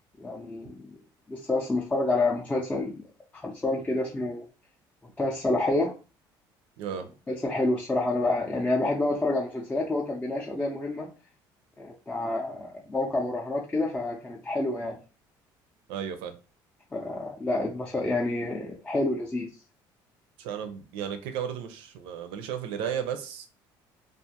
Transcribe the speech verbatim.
يعني لسه اصلا متفرج على مسلسل خلصان كده اسمه منتهى الصلاحية. اه. مسلسل حلو الصراحة. أنا بقى يعني أنا بحب أوي أتفرج على المسلسلات، وهو كان بيناقش قضية مهمة آه، بتاع موقع مراهنات كده، فكانت حلوة يعني. ايوه فاهم. فلا اتبص- يعني حلو لذيذ. عشان انا يعني كيكه برضه مش ماليش قوي في القرايه، بس